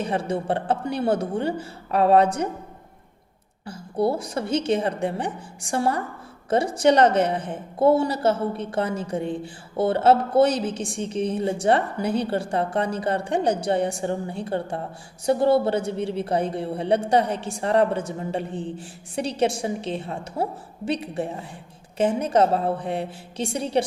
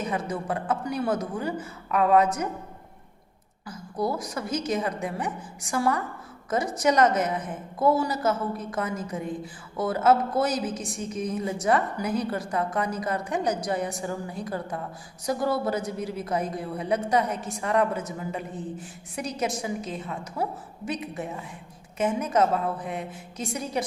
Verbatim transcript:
हृदयों पर अपनी मधुर आवाज को सभी के हृदय में समा कर चला गया है। कौन काहू की कानी करे, और अब कोई भी किसी की लज्जा नहीं करता। कानी का अर्थ है लज्जा या शर्म नहीं करता। सगरो ब्रजवीर बिकाई गयो है, लगता है कि सारा ब्रजमंडल ही श्री कृष्ण के हाथों बिक गया है। कहने का भाव है कि श्री कृष्ण